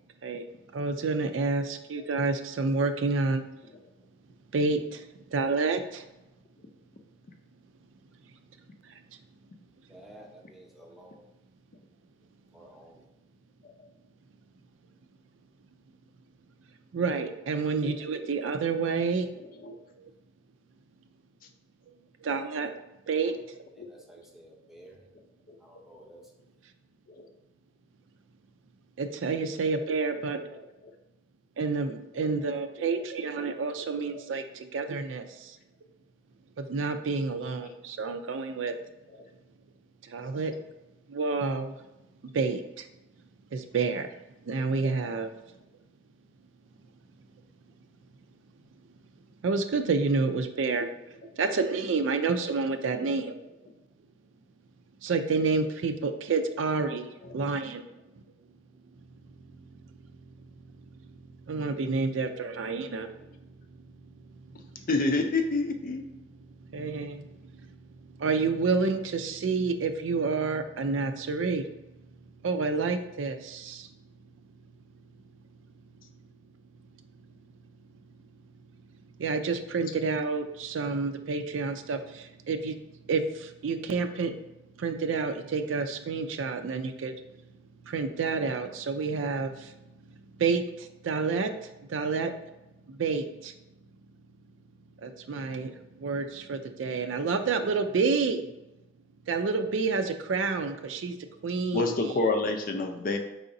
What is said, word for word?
Okay, I was going to ask you guys, because I'm working on Beit Dalet. That means alone or only. Right, and when you do it the other way, Dalet Beit. And that's how you say a bear. I don't know what else. It's how you say a bear, but in the in the Patreon, it also means like togetherness, with not being alone. So I'm going with Dalet Waw Beit is bear. Now we have. That was good that you knew it was bear. That's a name. I know someone with that name. It's like they name people kids Ari, lion. I want to be named after a hyena. Okay. Are you willing to see if you are a Nazarene? Oh, I like this. Yeah, I just printed out some of the Patreon stuff. If you if you can't print it out, you take a screenshot and then you could print that out. So we have Beit Dalet, Dalet Beit. That's my words for the day. And I love that little bee. That little bee has a crown because she's the queen. What's the correlation of Beit